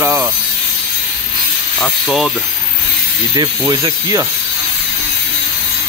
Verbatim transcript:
Ó, a solda. E depois aqui, ó,